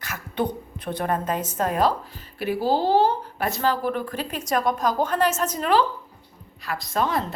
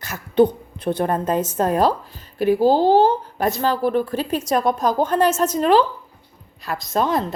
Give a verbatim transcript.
각도 조절한다 했어요. 그리고 마지막으로 그래픽 작업하고 하나의 사진으로 합성한다.